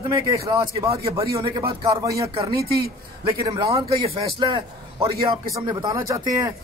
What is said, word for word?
मुकदमे के इखराज के बाद, ये बरी होने के बाद कार्रवाइयाँ करनी थी, लेकिन इमरान का ये फैसला है और ये आपके सामने बताना चाहते हैं।